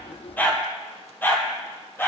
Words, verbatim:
(no speech)